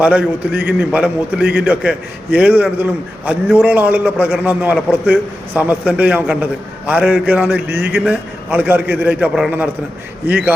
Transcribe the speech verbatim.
പല യൂത്ത് ലീഗിൻ്റെയും പല മൂത്ത് ലീഗിൻ്റെ ഒക്കെ ഏത് തരത്തിലും അഞ്ഞൂറോളം ആളുള്ള പ്രകടനം അന്ന് മലപ്പുറത്ത് സമസ്തൻ്റെ ഞാൻ കണ്ടത്. ആരൊക്കെയാണ് ലീഗിന് ആൾക്കാർക്കെതിരായിട്ട് ആ പ്രകടനം നടത്തുന്നത്. ഈ